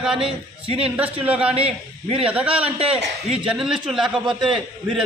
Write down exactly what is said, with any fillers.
కానీ సినీ ఇండస్ట్రీలో కానీ మీరు ఎదగాలంటే ఈ జర్నలిస్టులు లేకపోతే మీరు